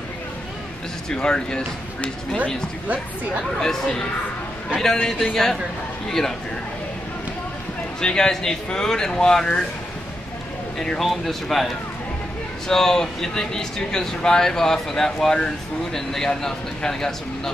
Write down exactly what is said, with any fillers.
This is too hard, you guys. Raise too many hands too quick. Let's see. I don't know. Let's see. Have you done anything yet? You get up here. So you guys need food and water and your home to survive. So you think these two could survive off of that water and food, and they got enough, they kind of got some enough